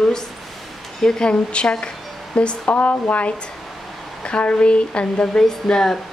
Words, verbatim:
You can check this all white curry and with the